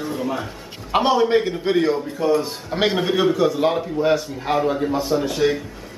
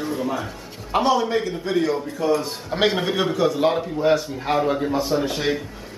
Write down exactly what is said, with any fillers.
I'm only making the video because I'm making the video because a lot of people ask me how do I get my son in shape.